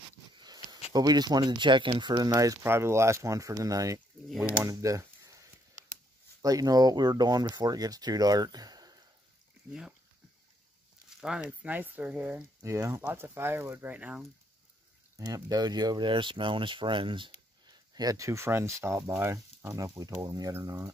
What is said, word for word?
But we just wanted to check in for the night. It's probably the last one for the night. Yeah. We wanted to let you know what we were doing before it gets too dark. Yep. Fun. It's nice through here. Yeah. Lots of firewood right now. Yep. Doji over there smelling his friends. He had two friends stop by. I don't know if we told him yet or not.